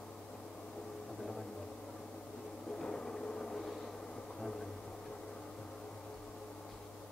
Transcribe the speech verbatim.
(no speech)